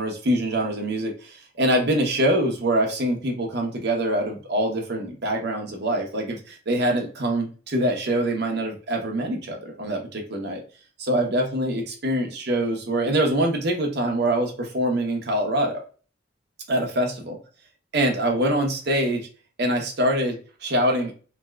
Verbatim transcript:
genres, fusion genres of music. And I've been to shows where I've seen people come together out of all different backgrounds of life. Like if they hadn't come to that show, they might not have ever met each other on that particular night. So I've definitely experienced shows where, and there was one particular time where I was performing in Colorado at a festival, and I went on stage and I started shouting